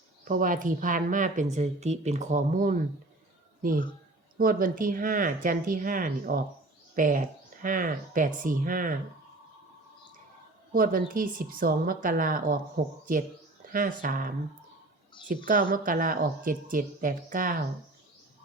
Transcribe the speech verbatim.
เพราะว่าที่ผ่านมาเป็นสถิติเป็นข้อมูลนี่งวดวันที่ห้าจันทร์ที่ห้านี่ออกแปด ห้า แปด สี่ ห้างวดวันที่สิบสองมกราคมออกหก เจ็ด ห้า สามสิบเก้ามกราคมออกเจ็ด เจ็ด แปด เก้า